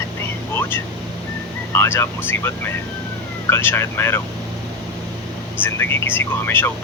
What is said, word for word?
सकते हैं। बोझ? आज आप मुसीबत में हैं, कल शायद मैं रहूं। जिंदगी किसी को हमेशा